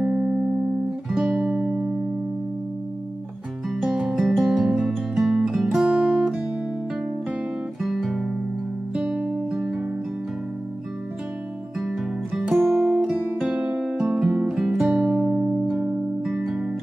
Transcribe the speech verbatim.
(no speech)